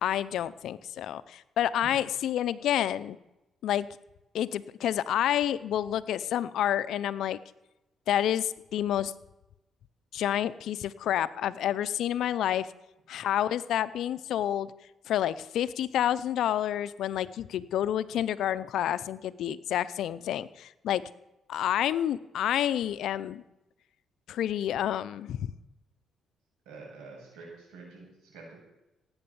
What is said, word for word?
I don't think so. But I see, and again, like it, because I will look at some art and I'm like, that is the most giant piece of crap I've ever seen in my life. How is that being sold for like fifty thousand dollars when like you could go to a kindergarten class and get the exact same thing? Like I'm, I am pretty, um, uh, uh, straight, stringent, skeptic.